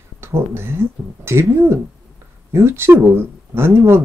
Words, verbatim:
とね、デビュー、YouTube 何にも